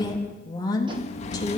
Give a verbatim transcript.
one, two,